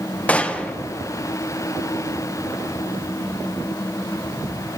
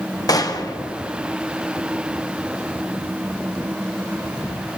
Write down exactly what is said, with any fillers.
(no speech)